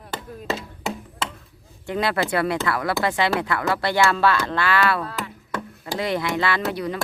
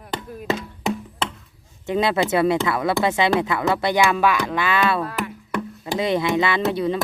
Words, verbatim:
จึงนั่นปัจจุบันแม่เฒ่าเราไปใช้แม่เฒ่าเราไปยามบ้านเราก็เลยให้ร้านมาอยู่น้ำ